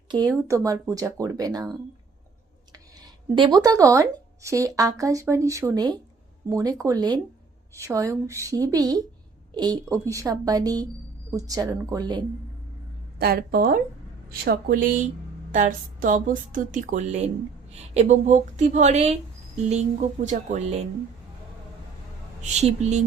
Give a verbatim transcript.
কেউ তোমার পূজা করবে না। দেবতাগণ সেই আকাশবাণী শুনে মনে করলেন স্বয়ং শিবই এই অভিশাপবাণী উচ্চারণ করলেন। তারপর সকলেই তার স্তবস্তুতি করলেন এবং ভক্তিভরে লিঙ্গ পূজা করলেন। শিবলিঙ্গ